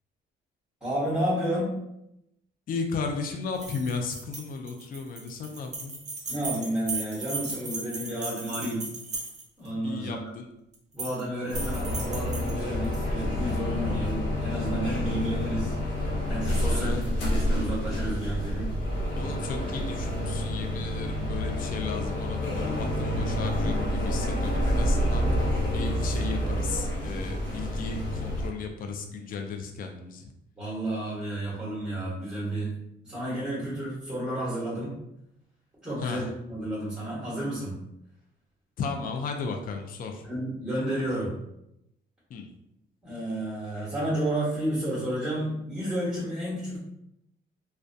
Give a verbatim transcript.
Abi ne yapıyorsun? İyi kardeşim, ne yapayım ya, sıkıldım öyle oturuyorum evde, sen ne yapıyorsun? Ne yapayım ben de ya? Canım sıkıldı dedim ya hadi arayayım. Ondan İyi sonra yaptın. bu adam öğretmen adam, bu adamı öğrenmek istiyor. Zorunda değil. En azından hem ilgileniriz. Hem şu sosyal ilişkiden uzaklaşırız diye dedim. Oğlum çok iyi düşünmüşsün, yemin ederim böyle bir şey lazım ona da. Baktım boş harcıyorum gibi hissediyorum, en azından bir şey yaparız, e, bilgi kontrol yaparız, güncelleriz kendimizi. Vallahi abi ya yapalım ya. Güzel bir sana genel kültür soruları hazırladım. Çok güzel Heh, hazırladım sana. Hazır mısın? tamam, hadi bakalım, sor. Ben gönderiyorum. Hı. Ee, Sana coğrafi bir soru soracağım. Yüz ölçümü en küçük